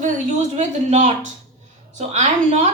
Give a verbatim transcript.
used with not. So I am not